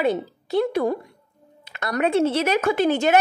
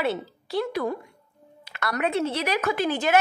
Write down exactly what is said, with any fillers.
পারেন, কিন্তু আমরা যে নিজেদের ক্ষতি নিজেরাই